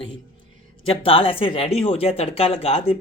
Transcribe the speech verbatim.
नहीं। जब दाल ऐसे रेडी हो जाए, तड़का लगा दें,